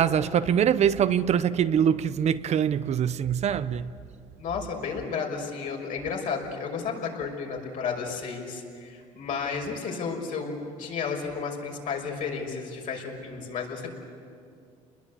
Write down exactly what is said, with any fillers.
Acho que foi a primeira vez que alguém trouxe aquele looks mecânicos, assim, sabe? Nossa, bem lembrado, assim, eu, é engraçado, porque eu gostava da Courtney na temporada seis, mas não sei se eu, se eu tinha ela, assim, como as principais referências de Fashion Queens, mas você